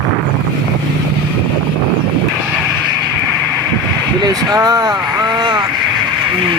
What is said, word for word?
Bilis. Ah, ah. Hmm.